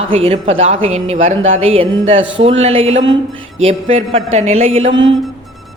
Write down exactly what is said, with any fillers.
ஆக இருப்பதாக எண்ணி வருந்தாதே. எந்த சூழ்நிலையிலும் எப்பேற்பட்ட நிலையிலும்